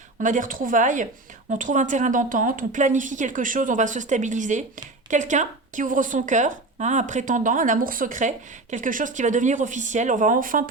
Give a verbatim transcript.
on a des retrouvailles, on trouve un terrain d'entente, on planifie quelque chose, on va se stabiliser. Quelqu'un qui ouvre son cœur, hein, un prétendant, un amour secret, quelque chose qui va devenir officiel, on va enfin